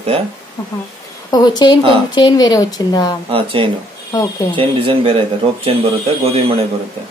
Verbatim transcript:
chain chain ಬೇರೆ వచ్చిందా chain chain design ಬೇರೆ ಇದೆ ರೋಪ್ ಚೈನ್ ಬರುತ್ತೆ ಗೋಧಿ ಮಣೆ ಬರುತ್ತೆ